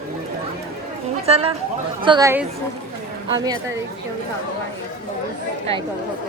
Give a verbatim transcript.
चला so guys आम्ही आता रिक्स घेऊन चाललो आहे, काय करतो